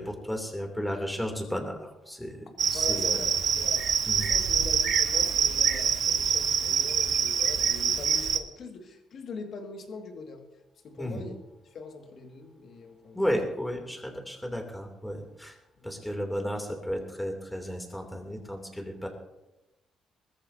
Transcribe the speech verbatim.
Pour toi, c'est un peu la recherche du bonheur. C'est, c'est le... Plus de, plus de l'épanouissement que du bonheur. Parce que pour moi, il y a Mhm. une différence entre les deux. Mais enfin, Oui, oui, je serais, je serais d'accord. Ouais. Parce que le bonheur, ça peut être très, très instantané, tandis que l'épa-